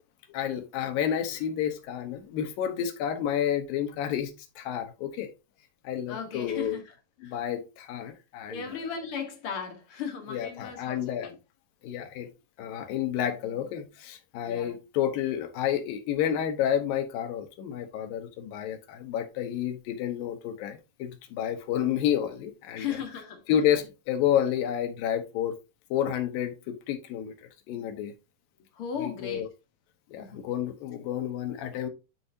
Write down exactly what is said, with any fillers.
I'll uh, when I see this car, na, before this car, my dream car is Thar. Okay, I love Okay. to buy Thar and uh, Everyone likes Thar. yeah, Thar Mahindra is and also uh, fine. yeah, it uh, in black color. Okay, Yeah. I total I even I drive my car also. My father also buy a car, but uh, he didn't know to drive. It's buy for me only. And uh, few days ago only I drive for four hundred fifty kilometers in a day. We Oh, great. go yeah, go on, go on one attempt.